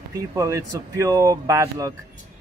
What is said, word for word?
People, it's a pure bad luck.